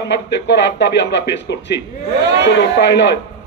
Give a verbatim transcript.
করার দাবি আমরা পেশ করছি। শুধু তাই নয়,